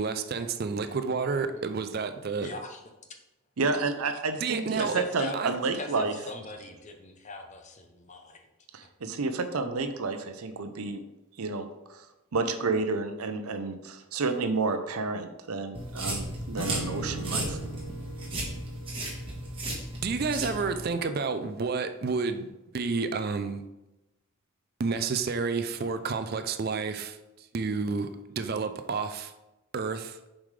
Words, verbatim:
less dense than liquid water? Was that the... Yeah. Yeah, and I, I think the effect on, on lake life... Somebody didn't have us in mind. It's the effect on lake life, I think, would be, you know, much greater and, and, and certainly more apparent than, um, than on ocean life. Do you guys ever think about what would be um, necessary for complex life to develop off Earth?